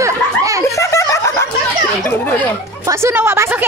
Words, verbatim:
Lepas tu nak buat basuh ke?